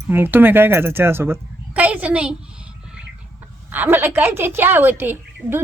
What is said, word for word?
मग तुम्ही काय खायचं चहा सोबत? काहीच नाही, आम्हाला काय ते चहा होते दूध